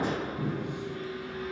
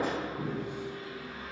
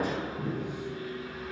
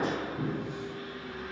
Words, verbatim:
(no speech)